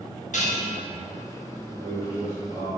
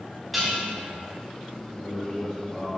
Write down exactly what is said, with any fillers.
Menurut uh,